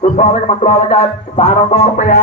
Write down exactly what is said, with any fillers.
Gusto ko mag-maglawag at parang ko